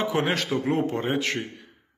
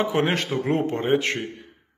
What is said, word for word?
Kako nešto glupo reći,